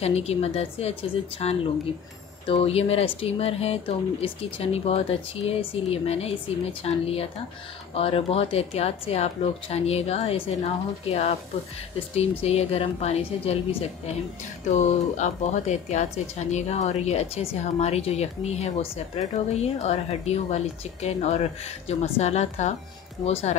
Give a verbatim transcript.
छन्नी की मदद से अच्छे से छान लूँगी। तो ये मेरा स्टीमर है, तो इसकी छन्नी बहुत अच्छी है, इसीलिए मैंने इसी में छान लिया था। और बहुत एहतियात से आप लोग छानिएगा, ऐसे ना हो कि आप स्टीम से या गर्म पानी से जल भी सकते हैं। तो आप बहुत एहतियात से छानिएगा। और ये अच्छे से हमारी जो यखनी है वो सेपरेट हो गई है और हड्डियों वाली चिकन और जो मसाला था वो सारा